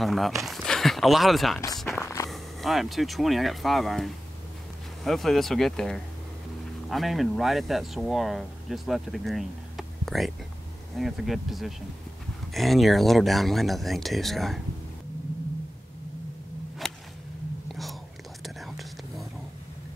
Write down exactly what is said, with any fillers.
don't know. A lot of the times. I am two twenty, I got five iron. Hopefully this will get there. I'm aiming right at that saguaro, just left of the green. Great. I think that's a good position. And you're a little downwind, I think, too, Sky. Yeah. Oh, we left it out just a little.